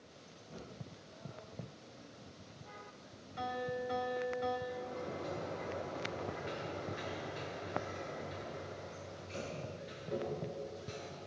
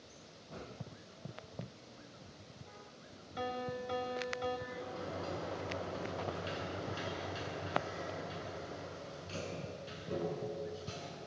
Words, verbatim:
(no speech)